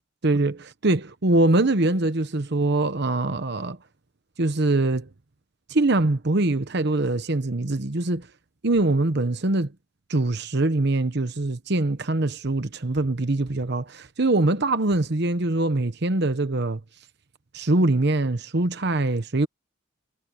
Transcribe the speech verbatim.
对对对，我们的原则就是说，呃，就是尽量不会有太多的限制你自己，就是因为我们本身的主食里面就是健康的食物的成分比例就比较高，就是我们大部分时间就是说每天的这个食物里面蔬菜、水